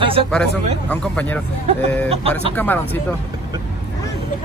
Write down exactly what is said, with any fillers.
Parece un, a un compañero. Eh, parece un camaroncito.